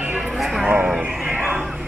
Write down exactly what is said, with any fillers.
Oh.